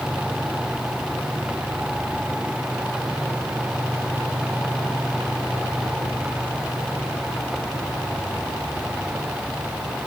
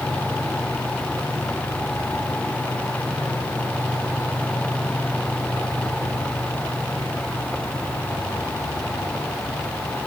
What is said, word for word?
(no speech)